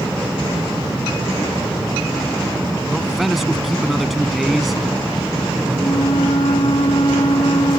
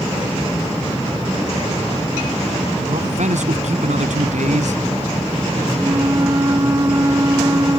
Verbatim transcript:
Venice will keep another two days.